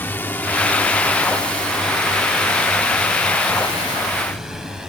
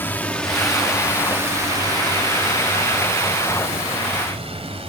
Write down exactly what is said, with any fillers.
(no speech)